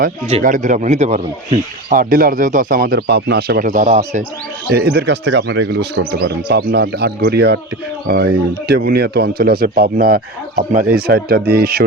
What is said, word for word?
গাড়ি ধরে আপনি নিতে পারবেন। আর ডিলার যেহেতু আছে আমাদের পাবনা আশেপাশে যারা আছে এদের কাছ থেকে আপনারা এগুলো ইউজ করতে পারেন। পাবনা আটঘরিয়া ওই টেবুনিয়া তো অঞ্চলে আছে, পাবনা আপনার এই সাইডটা দিয়ে